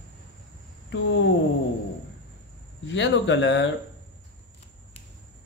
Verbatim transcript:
two, yellow color,